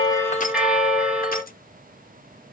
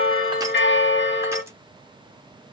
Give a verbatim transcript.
(no speech)